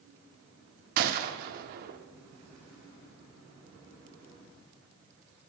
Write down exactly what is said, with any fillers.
(no speech)